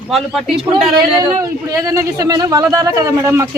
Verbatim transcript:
వాళ్ళు పట్టించుకుంటారో లేదో. ఇప్పుడు ఏదైనా విషయమైనా వాళ్ళ ద్వారా కదా మేడం మాకు